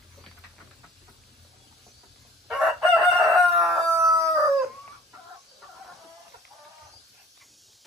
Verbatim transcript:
(no speech)